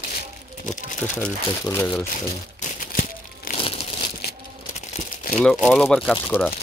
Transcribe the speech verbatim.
প্রত্যেকটা শাড়ির প্রাইস পড়বে এগারোশো টাকা। এগুলো অল ওভার কাজ করা।